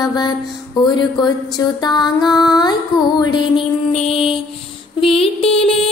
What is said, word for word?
അവർ ഒരു കൊച്ചു താങ്ങായി കൂടി നിന്നേ വീട്ടിലെ